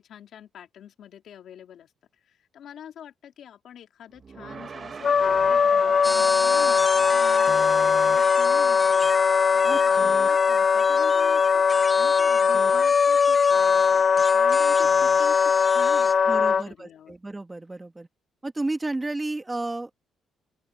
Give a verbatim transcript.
छान-छान पॅटर्न्समध्ये ते अवेलेबल असतात. तर मला असं वाटतं, की आपण एखादं छानसं असं चांगलं कम्फर्टेबल पण असतं आणि ते दिसण्यात ते खूप छान असतं कारण त्यांची फिटिंग खूप छान बसते आपल्या बरोबर शरीरावर. बसते. बरोबर, बरोबर. मग तुम्ही जनरली अ